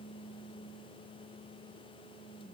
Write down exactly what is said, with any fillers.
(no speech)